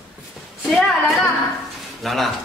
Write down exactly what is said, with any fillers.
谁啊？来了。来了。